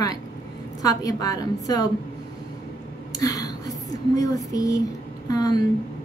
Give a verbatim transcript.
front, top and bottom. So we will see. Um,